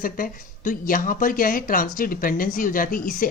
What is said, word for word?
सकता है। तो यहाँ पर क्या है, ट्रांजिटिव डिपेंडेंसी हो जाती है, इससे